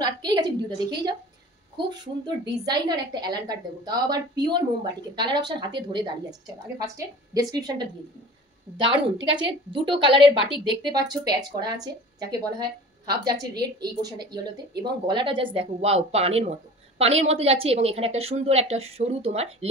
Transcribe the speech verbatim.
আটকেই গেছে, ভিডিওটা দেখেই যাও। খুব সুন্দর ডিজাইনার একটা অ্যালান কাট দেবো, তাও আবার পিওর মোমবাটিকে। কালার অপশন হাতে ধরে দাঁড়িয়ে আছে। চলো আগে ফার্স্টে ডেসক্রিপশনটা দিয়ে দিই। দারুণ, ঠিক আছে। দুটো কালারের বাটিক দেখতে পাচ্ছ, প্যাচ করা আছে, যাকে বলা হয় হাফ যাচ্ছে রেড, এই পোর্শনটা ইয়েলোতে, এবং গলাটা জাস্ট দেখো, ওয়াও, পানের মতো পানের মতো যাচ্ছে। এবং এখানে একটা সুন্দর একটা সরু তোমার